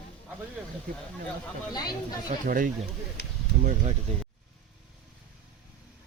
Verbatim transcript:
કાઠિયાવાડ આવી ગયા અમારે ઘાટ થઈ